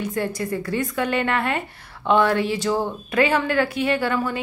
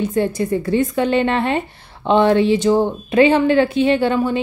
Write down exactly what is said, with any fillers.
से अच्छे से ग्रीस कर लेना है। और ये जो ट्रे हमने रखी है गर्म होने